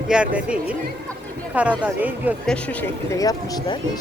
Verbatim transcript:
Yerde değil, karada değil, gökte şu şekilde yapmışlar.